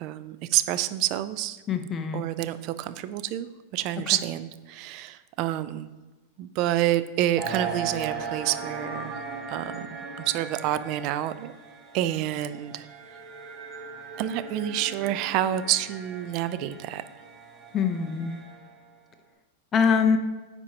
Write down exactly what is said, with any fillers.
um, express themselves Mhm. or they don't feel comfortable to, which I Okay. understand. Um, but it kind of leaves me in a place where um, I'm sort of the odd man out, and I'm not really sure how to navigate that. Hmm. Um